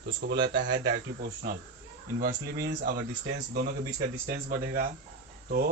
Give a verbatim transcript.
तो उसको बोला जाता है डायरेक्टली प्रोपोर्शनल। इन्वर्सली मीन्स अगर डिस्टेंस दोनों के बीच का डिस्टेंस बढ़ेगा तो